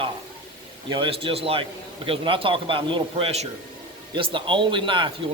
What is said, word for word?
You know, it's just like, because when I talk about little pressure, it's the only knife you'll